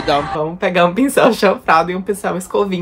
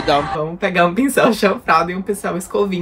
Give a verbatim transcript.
Então vamos pegar um pincel chanfrado e um pincel escovinha.